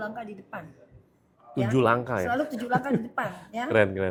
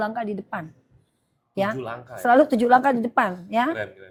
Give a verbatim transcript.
langkah di depan. Tujuh ya. langkah ya? Selalu tujuh langkah di depan. Ya. Keren, keren.